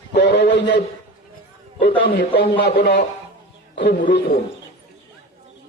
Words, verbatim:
Poro-wainya utami kong mapuno kumurupun.